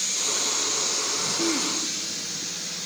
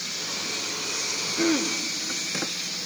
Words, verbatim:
(no speech)